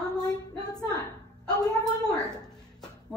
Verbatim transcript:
Online? No, it's not. Oh, we have one more.